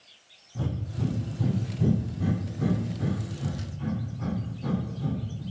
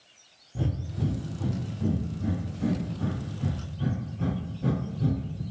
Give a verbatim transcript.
(no speech)